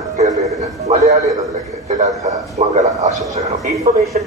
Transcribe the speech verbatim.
കേരളീയത്തിന് മലയാളി എന്ന നിലയ്ക്ക് എല്ലാവിധ മംഗള ആശംസകളും. ഇൻഫർമേഷൻ